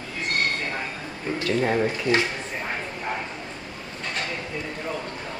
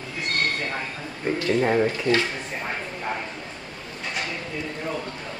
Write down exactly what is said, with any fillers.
Victor Naraki.